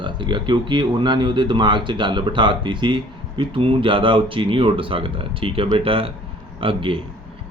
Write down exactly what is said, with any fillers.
ਸੀਗਾ, ਕਿਉਂਕਿ ਉਹਨਾਂ ਨੇ ਉਹਦੇ ਦਿਮਾਗ 'ਚ ਗੱਲ ਬਿਠਾਤੀ ਸੀ ਵੀ ਤੂੰ ਜ਼ਿਆਦਾ ਉੱਚੀ ਨਹੀਂ ਉੱਡ ਸਕਦਾ, ਠੀਕ ਹੈ ਬੇਟਾ, ਅੱਗੇ